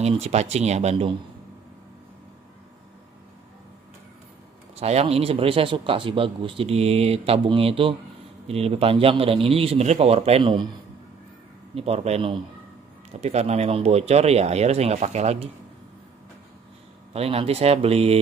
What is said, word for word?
Angin Cipacing ya, Bandung. Sayang ini sebenarnya saya suka sih, bagus. Jadi tabungnya itu jadi lebih panjang, dan ini sebenarnya power plenum. Ini power plenum. Tapi karena memang bocor ya akhirnya saya nggak pakai lagi. Paling nanti saya beli